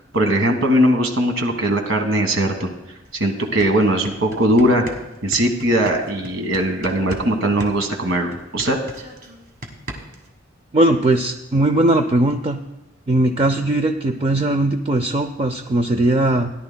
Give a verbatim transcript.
Por el ejemplo, a mí no me gusta mucho lo que es la carne de cerdo. Siento que, bueno, es un poco dura, insípida y el animal como tal no me gusta comerlo. ¿Usted? Bueno, pues muy buena la pregunta. En mi caso yo diría que pueden ser algún tipo de sopas, como sería